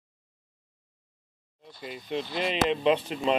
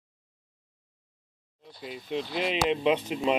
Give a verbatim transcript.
Okay, so today I busted my